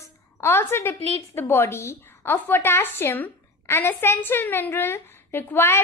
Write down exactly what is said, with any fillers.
also depletes the body of potassium, an essential mineral required